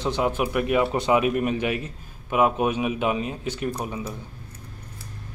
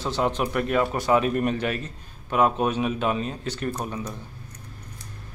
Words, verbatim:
सौ सात सौ रुपये की आपको सारी भी मिल जाएगी, पर आपको ओरिजिनल डालनी है। इसकी भी खोल अंदर है।